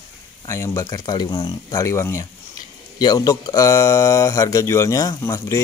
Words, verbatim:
ayam bakar taliwang taliwangnya. Ya untuk uh, harga jualnya Mas Bri